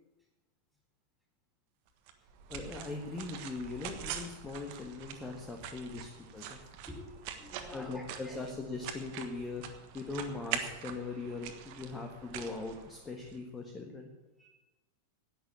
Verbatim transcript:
Uh, I agree with you. You know, even small children are suffering this because of uh, doctors are suggesting to wear, you know, mask whenever you are you have to go out, especially for children.